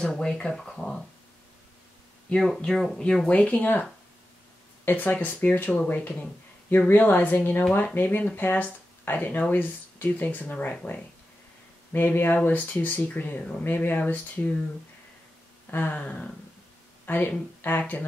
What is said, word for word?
a wake-up call. You're, you're, you're waking up. It's like a spiritual awakening. You're realizing, you know what, maybe in the past I didn't always do things in the right way. Maybe I was too secretive, or maybe I was too, um, I didn't act in